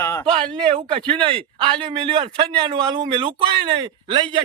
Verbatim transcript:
તો આલે એવું કશું નહીં. આલ્યું મેલ્યું અડસઠ નું આલું મેલું કોઈ નહીં લઈ જાય.